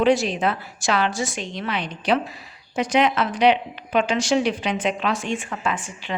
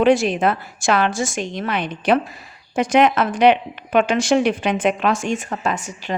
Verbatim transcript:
Store ചെയ്ത charge same ആയിരിക്കും. പക്ഷേ അതിൻ്റെ potential difference across each capacitor